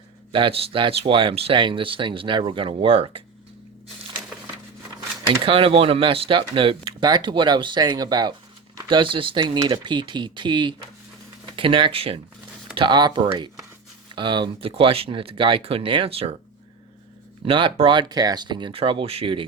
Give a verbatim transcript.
That's, that's why I'm saying this thing's never going to work. And kind of on a messed up note, back to what I was saying about, does this thing need a P T T connection to operate? Um, the question that the guy couldn't answer. Not broadcasting and troubleshooting.